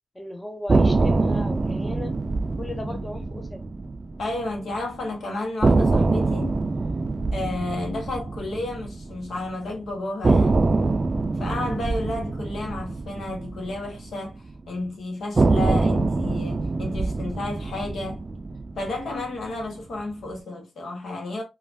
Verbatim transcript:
ان هو يشتمها او يهينها، كل ده برضه عنف اسري. ايوه انتي عارفه انا كمان واحده صاحبتي آه دخلت كليه مش مش على مزاج باباها يعني، فقعد بقى يقول لها دي كليه معفنه، دي كليه وحشه، انتي فاشله، انتي انتي مش هتنفعي في حاجه. فده كمان انا بشوفه عنف اسري بصراحه يعني. هي